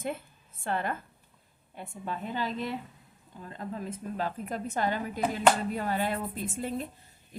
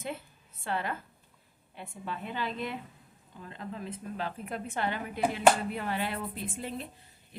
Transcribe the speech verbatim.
से सारा ऐसे बाहर आ गया है। और अब हम इसमें बाकी का भी सारा मटेरियल जो भी हमारा है वो पीस लेंगे।